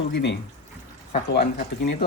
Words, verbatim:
Begini, satuan satu gini tuh